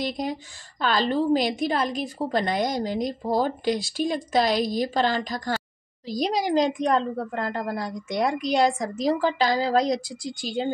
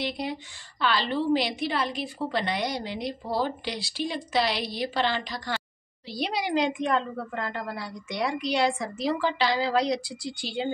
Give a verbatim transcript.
एक है आलू मेथी डाल के इसको बनाया है मैंने, बहुत टेस्टी लगता है ये पराठा खा। तो ये मैंने मेथी आलू का पराठा बना के तैयार किया है। सर्दियों का टाइम है भाई, अच्छी अच्छी चीज़ें